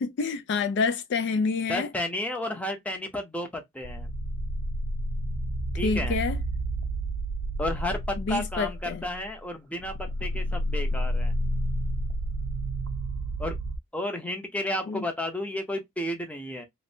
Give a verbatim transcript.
हाँ, दस टहनी है। दस टहनी है और हर टहनी पर दो पत्ते हैं। ठीक है। ठीक है। और हर पत्ता बीस काम पत्ते करता है और बिना पत्ते के सब बेकार है। और और हिंट के लिए आपको बता दूं, ये कोई पेड़ नहीं है।